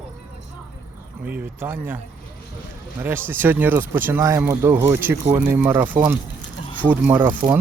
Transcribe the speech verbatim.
Мої вітання. Нарешті сьогодні розпочинаємо довгоочікуваний марафон, фуд-марафон.